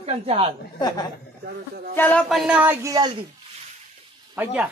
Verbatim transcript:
चलो पन्ना आ गया जल्दी भैया।